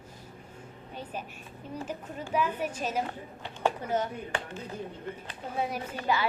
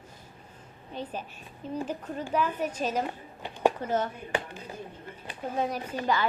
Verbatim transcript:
Neyse. Şimdi kurudan seçelim. Kuru. Kuruların hepsini bir